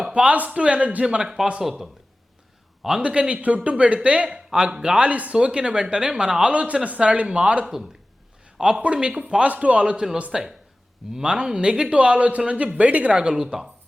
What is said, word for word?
Positive energy మనకు pass అవుతుంది. అందుకని చుట్టూ పెడితే ఆ గాలి సోకిన వెంటనే మన ఆలోచన సరళి మారుతుంది. అప్పుడు మీకు పాజిటివ్ ఆలోచనలు వస్తాయి. మనం నెగిటివ్ ఆలోచనల నుంచి బయటికి రాగలుగుతాం.